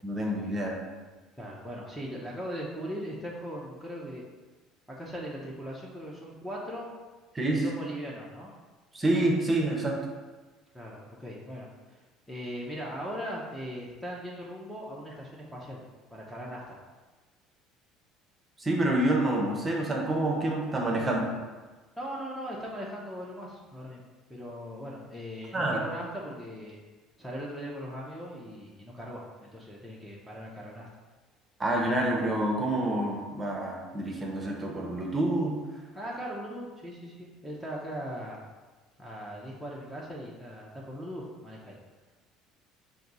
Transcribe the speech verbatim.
No tengo idea. Claro, bueno, sí, la, la acabo de descubrir, está con, creo que, acá sale la tripulación, creo que son cuatro y dos Sí, bolivianos, ¿no? sí, sí, exacto. Claro, ok, bueno. Eh, mira, ahora eh, están yendo rumbo a una estación espacial para cargar nafta. Sí, pero yo no, no sé, o sea, ¿cómo, qué está manejando? No, no, no, están manejando nomás, ahora mismo. Pero bueno, eh, no cargó Ah, nafta porque salió el otro día con los amigos y, y no cargó. Entonces tiene que parar a cargar nafta. ah, claro, pero ¿cómo va dirigiéndose esto por Bluetooth? Ah, claro, Bluetooth, sí, sí, sí. Él está acá a diez cuadras de mi casa y está, está por Bluetooth, maneja ahí.